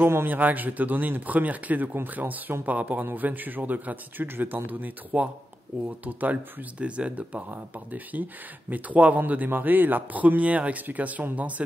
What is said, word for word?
Bonjour mon miracle, je vais te donner une première clé de compréhension par rapport à nos vingt-huit jours de gratitude. Je vais t'en donner trois au total, plus des aides par, par défi. Mais trois avant de démarrer. La première explication dans cette